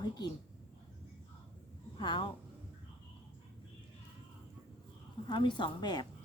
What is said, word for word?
ให้กินมะพร้าวมะพร้าวมีสองแบบ